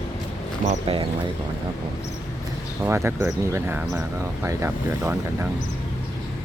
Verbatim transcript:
หม้อแปลงไว้ก่อนครับผมเพราะว่าถ้าเกิดมีปัญหามาก็ไฟดับเดือดร้อนกันทั้ง